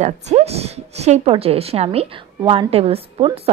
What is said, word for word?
যাচ্ছে সেই পর্যায়ে এসে আমি ওয়ান টেবিল স্পুন